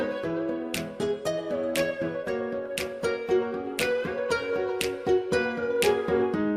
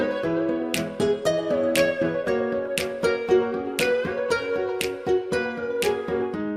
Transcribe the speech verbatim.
(no speech)